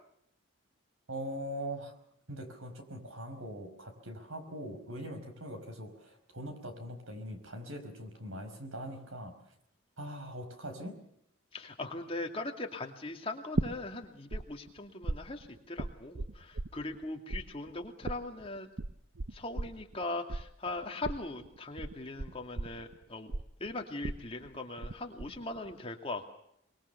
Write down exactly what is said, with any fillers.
어, 근데 그건 조금 과한 거 같긴 하고, 왜냐면 교통이가 계속 돈 없다, 돈 없다, 이미 반지에도 좀 돈 많이 쓴다 하니까, 아, 어떡하지? 아, 그런데 까르띠에 반지 싼 거는 한 이백오십 정도면 할 수 있더라고. 그리고 뷰 좋은데 호텔 하면은 서울이니까 한 하루 당일 빌리는 거면은 어, 일 박 이 일 빌리는 거면 한 오십만 원이면 될 것